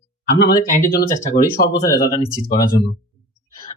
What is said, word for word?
আমরা আমাদের ক্লায়েন্টের জন্য চেষ্টা করি সর্বোচ্চ রেজাল্টটা নিশ্চিত করার জন্য।